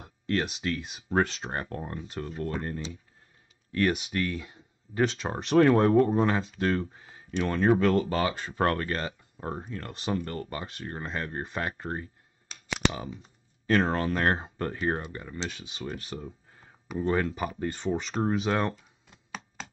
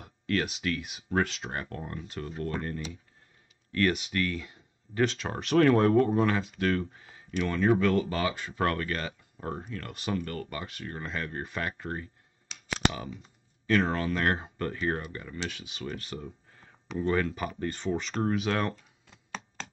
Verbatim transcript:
E S D wrist strap on to avoid any E S D discharge. So anyway, what we're going to have to do, you know, on your billet box, you probably got, or you know, some billet boxes you're going to have your factory um, inner on there, but here I've got a mission switch, so we'll go ahead and pop these four screws out.